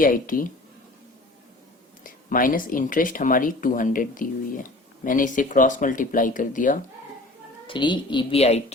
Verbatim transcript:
IT minus interest हमारी two hundred दी हुई है, मैंने इसे क्रॉस मल्टीप्लाई कर दिया, three E B I T